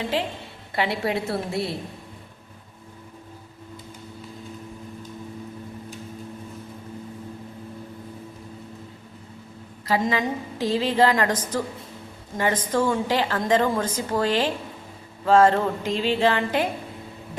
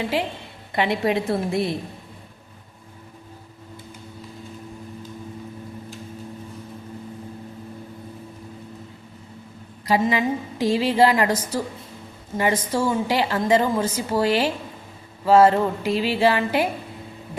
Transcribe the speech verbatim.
అంటే కనిపెడుతుంది. కన్నన్ టీవీగా నడుస్తూ నడుస్తూ ఉంటే అందరూ మురిసిపోయేవారు. టీవీగా అంటే